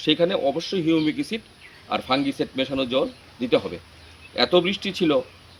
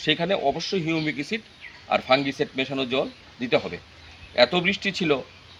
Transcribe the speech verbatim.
সেখানে অবশ্যই humic acid আর fungicide মেশানো জল দিতে হবে। এত বৃষ্টি ছিল